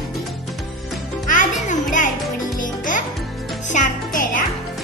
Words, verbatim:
ആദ്യം നമ്മുടെ അരിപ്പൊടിയിലേക്ക് ശർക്കര